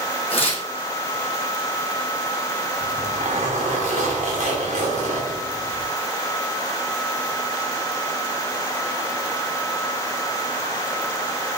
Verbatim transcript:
(no speech)